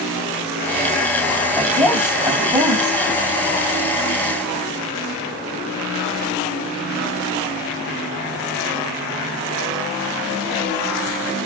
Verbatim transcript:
Of course, of course.